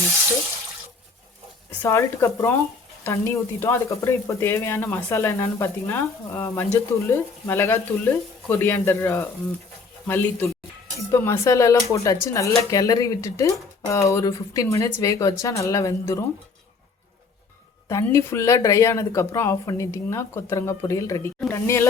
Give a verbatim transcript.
Next சால்ட்டுக்கு அப்புறம் தண்ணி ஊற்றிட்டோம். அதுக்கப்புறம் இப்போ தேவையான மசாலா என்னென்னு பார்த்தீங்கன்னா மஞ்சத்தூள், மிளகாத்தூள், கொரியாண்டர், மல்லித்தூள். இப்போ மசாலாலாம் போட்டாச்சு. நல்லா கிளறி விட்டுட்டு ஒரு ஃபிஃப்டீன் மினிட்ஸ் வேக வச்சா நல்லா வெந்துடும். தண்ணி ஃபுல்லாக ட்ரை ஆனதுக்கப்புறம் ஆஃப் பண்ணிட்டிங்கன்னா கொத்தரங்காய் பொரியல் ரெடி. தண்ணியெல்லாம்